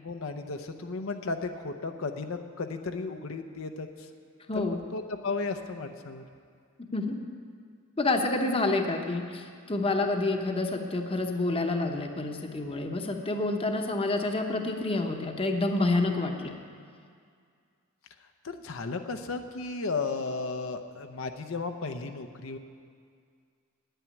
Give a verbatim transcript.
हो ना आणि जसं तुम्ही म्हटलात ते खोटं कधी ना कधीतरी उघडीत येतच. तर मग हो. तो दबावही असतो माणसावर. मग असं कधी झालंय का, की तुम्हाला कधी एखादं सत्य खरंच बोलायला लागलंय परिस्थितीमुळे. मग सत्य बोलताना समाजाच्या ज्या प्रतिक्रिया होत्या त्या एकदम भयानक वाटल्या? तर झालं कसं, की अ, माझी जेव्हा पहिली नोकरी